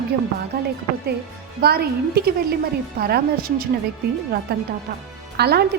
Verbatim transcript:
ఆరోగ్యం బాగా లేకపోతే వారి ఇంటికి వెళ్ళి మరి పరామర్శించిన వ్యక్తి రతన్ టాటా. అలాంటి